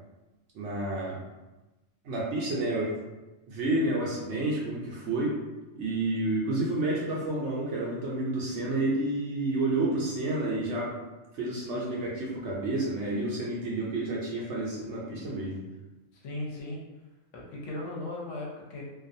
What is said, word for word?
na na pista, né, ver, né, o acidente, como que foi, e inclusive o médico da Fórmula um, que era muito amigo do Senna, ele olhou para o Senna e já fez o sinal de negativo com a cabeça, né, e o Senna entendeu que ele já tinha falecido na pista mesmo. Sim, sim. É porque, querendo ou não, era uma época que